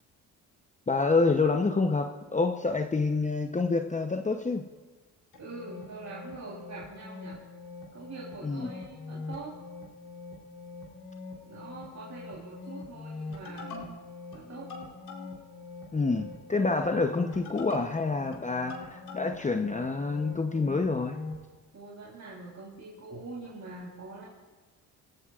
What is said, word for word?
Bà ơi, lâu lắm rồi không gặp. Ô, dạo này tình hình ờ, công việc ờ, vẫn tốt chứ? Ừ, lâu lắm rồi không gặp nhau nhỉ. Công việc của Ừ. tôi vẫn tốt, nó có thay đổi một chút thôi nhưng mà vẫn tốt. Ừ. Thế bà vẫn ở công ty cũ à? Hay là bà đã chuyển ờ, công ty mới rồi? Tôi vẫn làm ở công ty cũ nhưng mà có